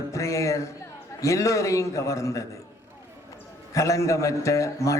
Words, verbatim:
Prayer எல்லோரையும் கவர்ந்தது. கலங்கமற்ற